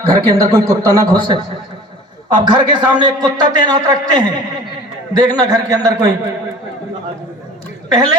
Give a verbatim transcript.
घर के अंदर कोई कुत्ता ना घुसे। आप घर के सामने एक कुत्ता तैनात रखते हैं, देखना घर के अंदर कोई पहले